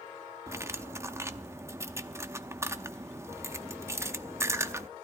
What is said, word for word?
(no speech)